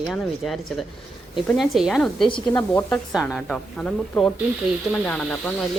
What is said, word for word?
ചെയ്യാമെന്ന് വിചാരിച്ചത്. ഇപ്പം ഞാൻ ചെയ്യാൻ ഉദ്ദേശിക്കുന്ന ബോട്ടക്സ് ആണ് കേട്ടോ. അതാകുമ്പോൾ പ്രോട്ടീൻ ട്രീറ്റ്മെൻ്റ് ആണല്ലോ, അപ്പം വലിയ